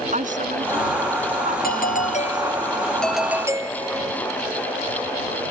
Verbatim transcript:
I see.